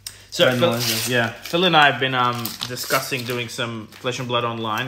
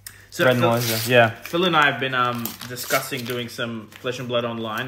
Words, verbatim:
So Phil, yeah, Phil and I have been um, discussing doing some Flesh and Blood online.